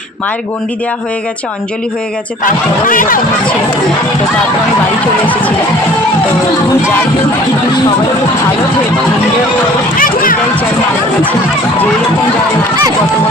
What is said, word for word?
মায়ের গন্ডি দেওয়া হয়ে গেছে, অঞ্জলি হয়ে গেছে, তারপরেও এরকম হচ্ছে। তো তারপর আমি বাড়ি চলে এসেছিলাম। তো যাই হোক, সবাই খুব ভালো এনজয় করো, এটাই চাই আমার কাছে। এইরকম যারা গত